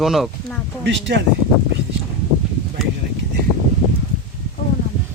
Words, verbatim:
কোনো বিশ টাকা দে।